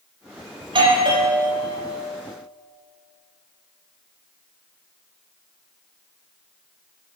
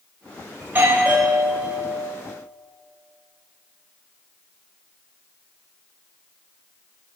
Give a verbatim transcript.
(no speech)